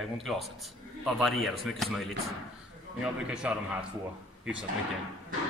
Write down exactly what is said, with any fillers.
mot glaset. Bara variera så mycket som möjligt. Men jag brukar köra de här två hyfsat mycket.